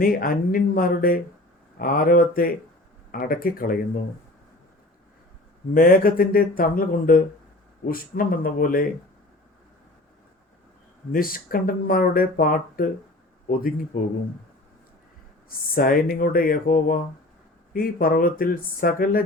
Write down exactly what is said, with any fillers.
നീ അന്യന്മാരുടെ ആരവത്തെ അടക്കിക്കളയുന്നു. മേഘത്തിൻ്റെ തണൽ കൊണ്ട് ഉഷ്ണമെന്ന പോലെ നിഷ്കണ്ഠന്മാരുടെ പാട്ട് ഒതുങ്ങിപ്പോകും. സൈന്യങ്ങളുടെ യഹോവ ഈ പർവ്വതത്തിൽ സകല